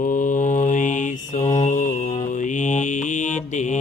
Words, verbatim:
Ôi xôi